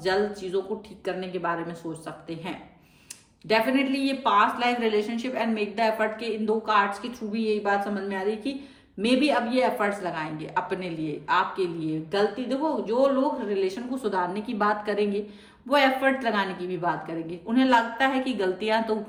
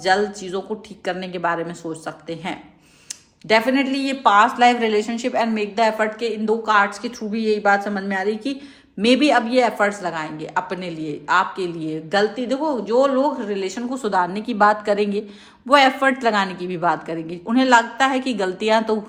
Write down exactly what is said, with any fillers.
जल्द चीज़ों को ठीक करने के बारे में सोच सकते हैं। डेफिनेटली ये past life relationship and make the effort के इन दो कार्ड्स के थ्रू भी यही बात समझ में आ रही कि मे बी अब ये एफर्ट्स लगाएंगे अपने लिए, आपके लिए। गलती देखो, जो लोग रिलेशन को सुधारने की बात करेंगे वो एफर्ट लगाने की भी बात करेंगे। उन्हें लगता है कि गलतियां तो